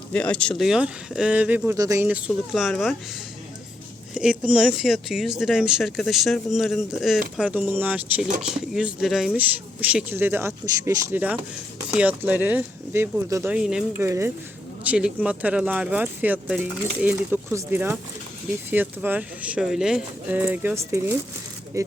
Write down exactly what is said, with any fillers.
ve açılıyor. Ee, ve burada da yine suluklar var. Evet, bunların fiyatı yüz liraymış arkadaşlar. Bunların e, pardon bunlar çelik yüz liraymış. Bu şekilde de altmış beş lira fiyatları. Ve burada da yine böyle çelik mataralar var. Fiyatları yüz elli dokuz lira bir fiyatı var. Şöyle e, göstereyim. Evet,